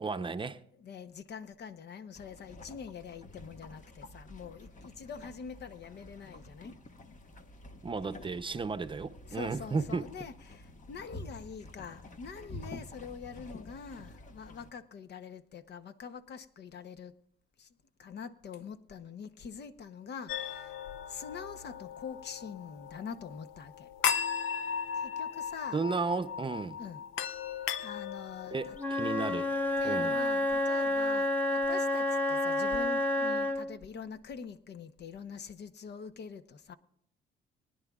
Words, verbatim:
終わんないね。で時間かかるんじゃない？もうそれさいちねんやりゃいいってもんじゃなくてさ、もう一度始めたらやめれないじゃない？もうだって死ぬまでだよ。そうそうそう。で何がいいか、なんでそれをやるのが、ま、若くいられるっていうか若々しくいられるかなって思ったのに気づいたのが素直さと好奇心だなと思ったわけ。結局さ素直、うん、うん、あのえ気になる、うんいろんなクリニックに行っていろんな手術を受けるとさ、